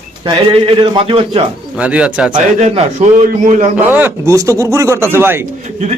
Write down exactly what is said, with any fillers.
মাদি বাচ্চা মাদি বাচ্চা আচ্ছা এই দেন না শোল মুল আর গোশত কুরকুরি করতেছে ভাই। যদি